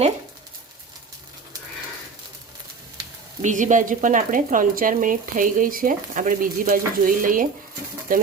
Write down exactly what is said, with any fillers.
બીજી બાજુ પણ આપણે ત્રણ ચાર મિનિટ થઈ ગઈ છે. આપણે બીજી બાજુ જોઈ લઈએ. તમે